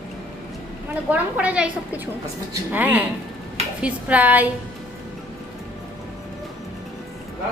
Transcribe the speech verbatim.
মানে গরম করা যায় সব কিছু। হ্যাঁ, ফিশ ফ্রাই,